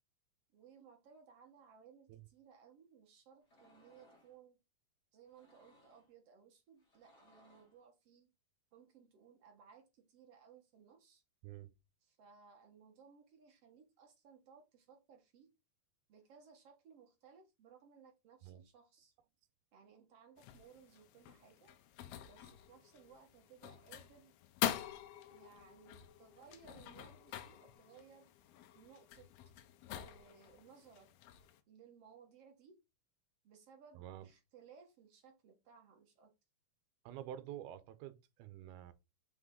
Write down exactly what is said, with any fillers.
ومعتمد على عوامل كتيرة قوي، مش شرط ان هي تكون زي ما انت قلت ابيض او اسود، لا هي الموضوع فيه ممكن تقول ابعاد كتيرة قوي في النص. مم. فالموضوع ممكن يخليك اصلا تقعد تفكر فيه بكذا شكل مختلف برغم انك نفس مم. الشخص. يعني انت عندك مورالز وكل حاجة، بس في نفس الوقت هتبقى قادر يعني تغير المورالز او تغير نقطة آه، نظرك للمواضيع دي بسبب تمام. اختلاف الشكل بتاعها مش اكتر. انا برضو اعتقد ان